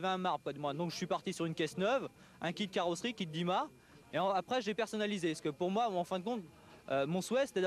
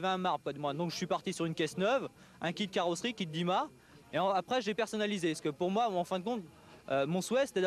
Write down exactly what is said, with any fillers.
J'avais un marbre près de moi, donc je suis parti sur une caisse neuve, un kit carrosserie, kit d'I M A, et après j'ai personnalisé, parce que pour moi, en fin de compte, euh, mon souhait c'était